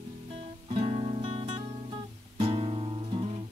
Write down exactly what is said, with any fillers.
(no speech)